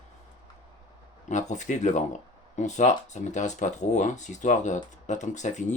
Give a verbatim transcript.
On a profité de le vendre. Bon, ça, ça m'intéresse pas trop, hein, c'est histoire d'attendre que ça finisse.